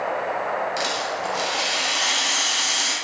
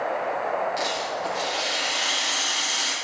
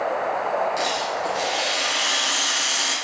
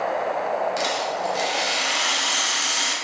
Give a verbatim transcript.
(no speech)